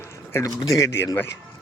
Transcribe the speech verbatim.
একটু দেখে দিন ভাই।